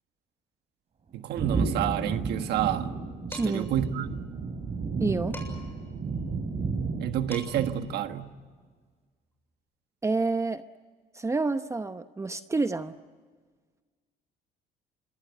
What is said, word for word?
で今度のさ、連休さ、ちょっと旅うん。行行く？いいよ。え、どっか行きたいとことかある？えー、それはさ、もう知ってるじゃん。